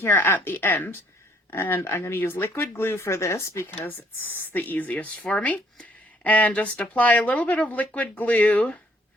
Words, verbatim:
here at the end. And I'm going to use liquid glue for this because it's the easiest for me. And just apply a little bit of liquid glue